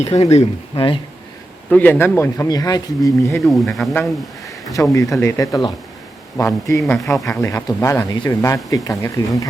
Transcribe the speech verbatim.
เครื่องดื่มไหมตู้เย็นด้านบนเขามีให้ทีวีมีให้ดูนะครับนั่งชมวิวทะเลได้ตลอดวันที่มาเข้าพักเลยครับส่วนบ้านหลังนี้จะเป็นบ้านติดกันก็คือค่อนข้าง